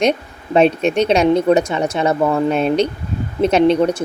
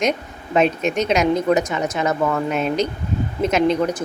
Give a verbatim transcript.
బయటకైతే ఇక్కడ అన్నీ కూడా చాలా చాలా బాగున్నాయండి. మీకు అన్నీ కూడా